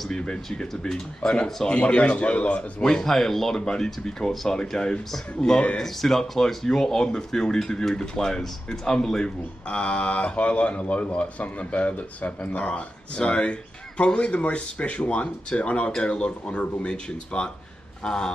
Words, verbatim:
the events you get to be courtside. Like we, as well. we pay a lot of money to be courtside at games. Lot, yeah. Sit up close. You're on the field interviewing the players. It's unbelievable. Uh, a highlight and a low light. Something bad that's happened. All right. So yeah. probably the most special one. To I know I've gave a lot of honourable mentions, but. Um,